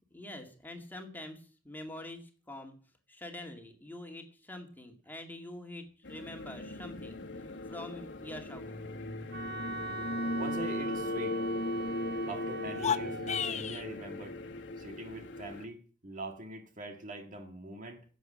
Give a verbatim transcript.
Yes, and sometimes memories come suddenly. You eat something and you hit remember something from years ago. Once I ate sweet after many years, and suddenly I remembered sitting with family, laughing. It felt like the moment